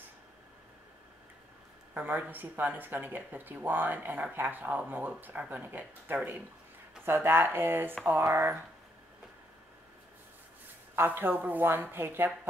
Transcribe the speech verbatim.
Our emergency fund is going to get fifty-one, and our cash envelopes are going to get thirty. So that is our October first paycheck